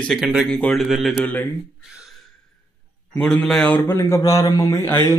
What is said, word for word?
second ranking quality తెలియదు line మూడు వందల యాభై రూపాయలు ఇంకా ప్రారంభమై ఐదు